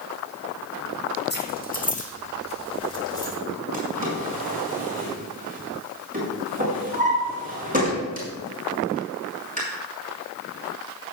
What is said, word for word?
(no speech)